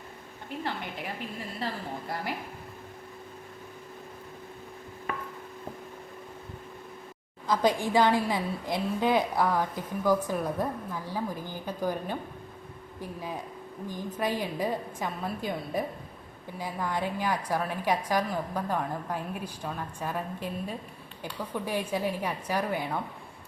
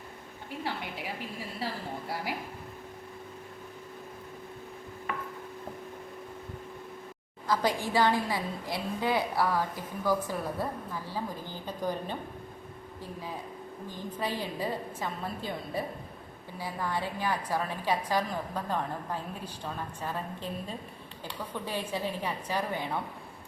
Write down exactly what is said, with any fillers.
അപ്പം ഇന്ന് അമ്മ ഇട്ടേക്കാം. അപ്പം ഇന്ന് എന്താണെന്ന് നോക്കാമേ. അപ്പം ഇതാണ് ഇന്ന് എൻ്റെ ടിഫിൻ ബോക്സിലുള്ളത്. നല്ല മുരിങ്ങയ്ക്ക തോരനും പിന്നെ മീൻ ഫ്രൈ ഉണ്ട്, ചമ്മന്തി ഉണ്ട്, പിന്നെ നാരങ്ങ അച്ചാറുണ്ട്. എനിക്ക് അച്ചാർ നിർബന്ധമാണ്, ഭയങ്കര ഇഷ്ടമാണ് അച്ചാർ. എനിക്ക് എന്ത് എപ്പോൾ ഫുഡ് കഴിച്ചാലും എനിക്ക് അച്ചാർ വേണം.